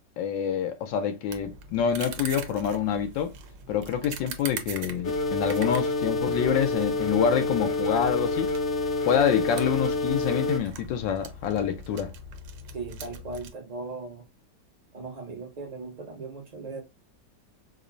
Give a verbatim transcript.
eh, o sea, de que no, no he podido formar un hábito, pero creo que es tiempo de que en algunos tiempos libres, en, en lugar de como jugar o algo así, pueda dedicarle unos quince, veinte minutitos a, a la lectura. Sí, tal cual. Tengo unos amigos que les gusta también mucho leer.